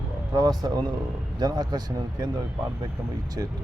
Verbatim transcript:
ಪ್ರವಾಸ ಒಂದು ಜನ ಆಕರ್ಷಣೆ ಕೇಂದ್ರ ಮಾಡಬೇಕೆಂಬ ಇಚ್ಛೆ ಇತ್ತು.